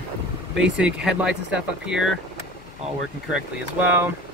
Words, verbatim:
basic headlights and stuff up here, all working correctly as well.